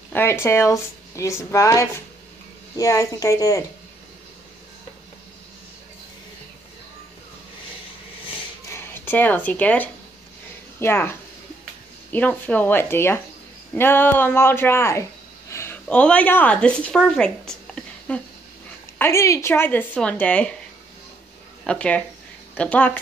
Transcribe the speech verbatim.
Alright, Tails. Did you survive? Yeah, I think I did. Tails, you good? Yeah. You don't feel wet, do you? No, I'm all dry. Oh my god, this is perfect. I'm gonna try this one day. Okay. Good luck.